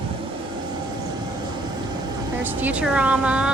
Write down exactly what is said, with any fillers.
There's Futurama.